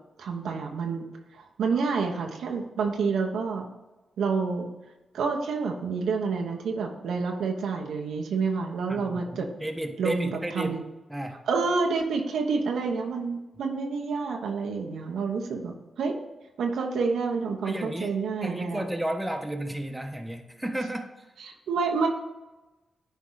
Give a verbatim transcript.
ทำไปอ่ะมันมันง่ายอะค่ะแค่บางทีเราก็เราก็แค่แบบมีเรื่องอะไรนะที่แบบรายรับรายจ่ายหรืออย่างงี้ใช่ไหมคะแล้วเรามาจดเดบิตลงเดบิตแบบทเครดิตอ่าำเออเดบิตเครดิตอะไรอย่างเงี้ยมันมันไม่ได้ยากอะไรอย่างเงี้ยเรารู้สึกแบบเฮ้ยมันเข้าใจง่ายมันทำความเข้าใจก็อย่างนี้ง่ายอย่างนี้ควรจะย้อนเวลาไปเรียนบัญชีนะอย่างนี้ ไม่ไม่